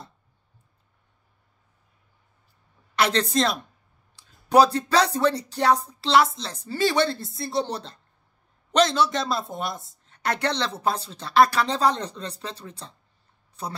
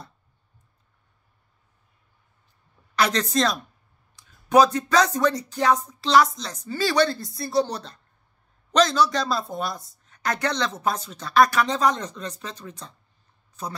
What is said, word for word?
I dey see am. But the person when he class classless, me when he be single mother, when you not get man for us, I get level pass Rita. I can never respect Rita for my